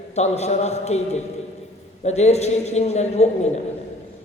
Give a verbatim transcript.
tan shërah kejtit. Dhe dherë që innel mu'mina